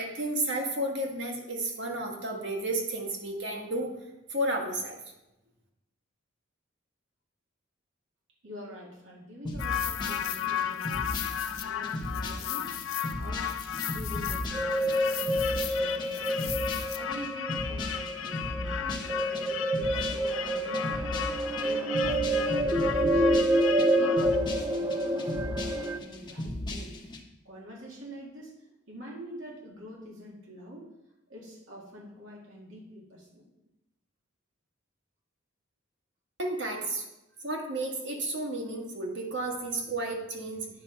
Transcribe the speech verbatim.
I think self forgiveness is one of the bravest things we can do for ourselves. You are right. Forgiving ourselves is more than releasing our emotions or choosing what to forget. It is forgiving ourselves is like letting go of the old patterns that keep us stuck in that pain. Conversation like this remind me that growth isn't loud, it's often quiet and deeply personal. And that's what makes it so meaningful because these quiet changes